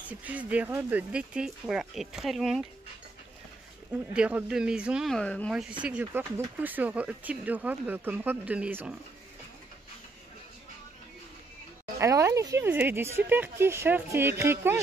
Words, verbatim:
C'est plus des robes d'été, voilà, et très longues. Ou des robes de maison. Euh, moi, je sais que je porte beaucoup ce type de robe comme robe de maison. Alors là, les filles, vous avez des super t-shirts. Il est écrit quand